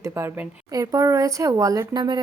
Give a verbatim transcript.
দিতে পারবেন। এরপর রয়েছে ওয়ালেট নামের